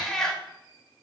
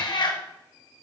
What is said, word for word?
(no speech)